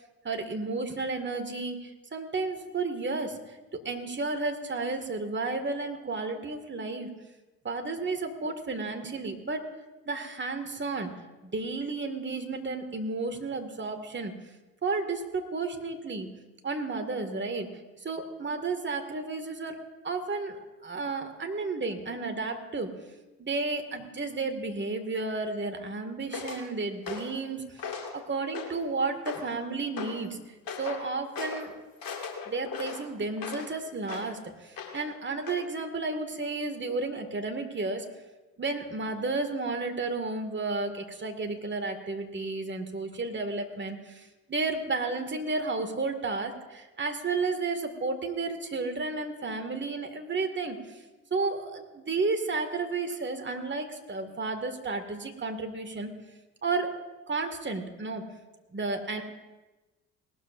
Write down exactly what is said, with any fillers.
her emotional energy, sometimes for years, to ensure her child's survival and quality of life. Fathers may support financially, but the hands on, daily engagement and emotional absorption fall disproportionately on mothers, right? So, mother sacrifices are often uh, unending and adaptive. They adjust their behavior, their ambition, their dreams according to what the family needs. So often they are placing themselves as last. And another example I would say is during academic years, when mothers monitor homework, extracurricular activities and social development, they are balancing their household tasks as well as they are supporting their children and family in everything. So these sacrifices, unlike st- father's strategic contribution, are constant. No, the and